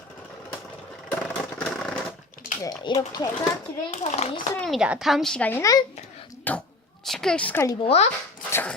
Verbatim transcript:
네, 이렇게 해서 드레인 서든이 있습니다. 다음 시간에는 또 치크 엑스칼리버와